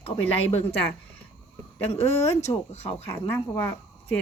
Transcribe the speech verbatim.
ก็ไปไล่เบิ่งจ้ะดังเอิญโชคกับเขาขางนั่งเพราะว่า